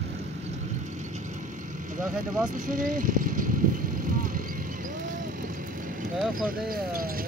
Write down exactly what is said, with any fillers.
مدار خیلی باز بشونی؟ خورده